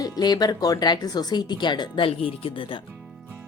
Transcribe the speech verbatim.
Labour contract സൊസൈറ്റിക്കാണ് നൽകിയിരിക്കുന്നത്.